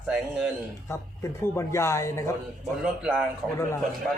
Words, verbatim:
แสงเงินครับเป็นผู้บรรยายนะครับบนบนรถรางของชุมชนบ้าน